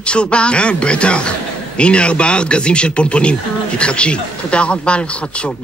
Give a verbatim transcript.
צ'ובה? כן, בטח. הנה ארבעה ארגזים של פונפונים. תתחדשי. תודה רבה לך, צ'ובה.